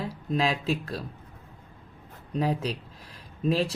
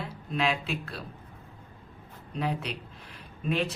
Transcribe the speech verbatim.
नैतिक, नैतिक। नेचर